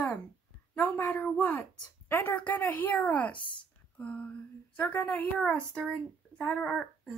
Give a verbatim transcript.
them, no matter what. And they're gonna hear us. Uh, they're gonna hear us. They're in that are